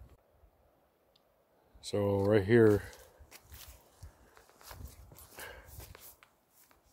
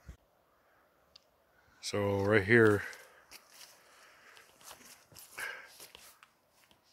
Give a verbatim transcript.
So right here,